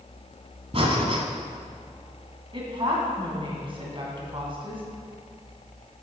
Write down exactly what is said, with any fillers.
"It hath no name," said Doctor Faustus.